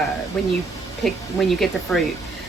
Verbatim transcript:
uh, when you pick when you get the fruit.